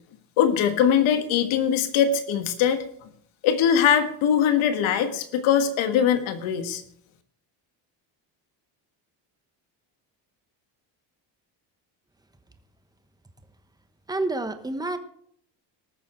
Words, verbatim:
would recommended eating biscuits instead. It'll have two hundred likes because everyone agrees. And uh, ima-